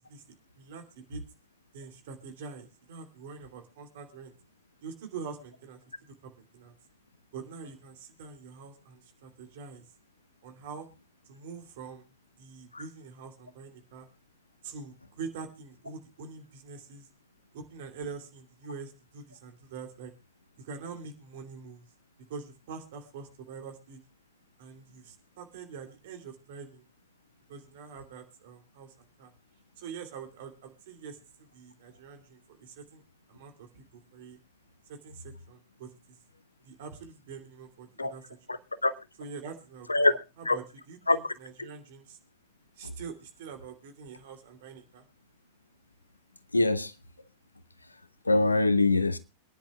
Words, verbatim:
They say, relax a bit, then strategize. You don't have to be worrying about constant rent. You still do house maintenance, you still do car maintenance. But now you can sit down in your house and strategize on how to move from the building a house and buying a car to greater things, all the owning businesses, opening an L L C in the U S to do this and do that. Like you can now make money moves because you've passed that first survival stage and you started, you're at the edge of thriving because you now have that um, house and car. So yes, I would, I would I would say yes, it's still the Nigerian dream for a certain amount of people, for a certain section, but it is the absolute bare minimum for the other section. So yeah, that is my opinion. How about you? Do you think the Nigerian dreams still is still about building a house and buying a car? Yes, primarily yes.